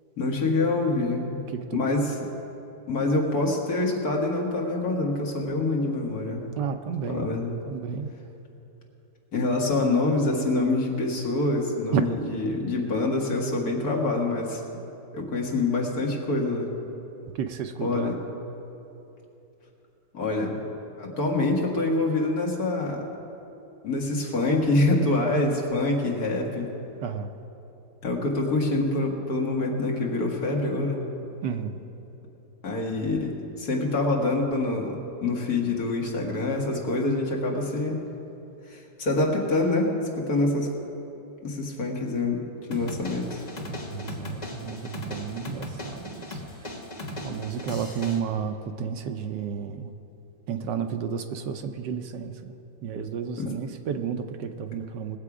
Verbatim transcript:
Não cheguei a O ouvir, que que tu... mas, mas eu posso ter escutado e não estar me recordando, porque eu sou meio ruim de memória, Ah, pra falar a também, verdade. também. Em relação a nomes, assim, nomes de pessoas, nome de, de banda, assim, eu sou bem travado, mas eu conheço bastante coisa, né? O que que você escuta? Olha, olha, atualmente eu estou envolvido nessa, nesses funk atuais, funk, rap. Aham. É o que eu tô curtindo por- pelo momento, né? Que virou febre agora. Uhum. Aí sempre tá rodando no, no feed do Instagram, essas coisas, a gente acaba se, se adaptando, né? Escutando essas, esses funks de lançamento. Ah, muito bem, muito engraçado isso. A música, ela tem uma potência de entrar na vida das pessoas sem pedir licença. E aí, às vezes, você nem se pergunta por que que tá ouvindo aquela música.